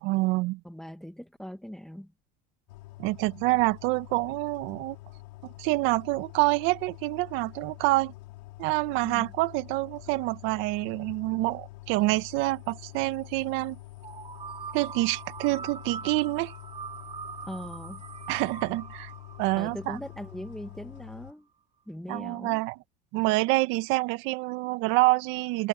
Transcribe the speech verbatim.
Ừ. Còn bà thì thích coi cái nào? Thì thật ra là tôi cũng phim nào tôi cũng coi hết ấy, phim nước nào tôi cũng coi. À, mà Ừ. Hàn Quốc thì tôi cũng xem một vài bộ, kiểu ngày xưa có xem phim um, thư ký thư thư ký Kim ấy. Ờ, ờ Ờ, tôi cũng thích anh diễn viên chính đó, nhìn xong rồi béo. mới đây thì xem cái phim Glory gì